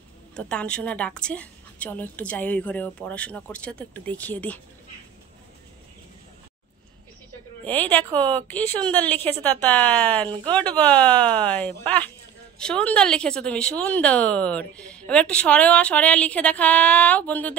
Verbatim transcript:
তো তানসোনা ডাকছে, চলো একটু যাই ওই ঘরে, ও পড়াশোনা করছে তো একটু দেখিয়ে দিই। এই দেখো কি সুন্দর লিখেছে তাতান, গুড বয়, বাহ সুন্দর লিখেছো তুমি, সুন্দর। এবার একটু সরেয়া সরেয়া লিখে দেখাও বন্ধুদের।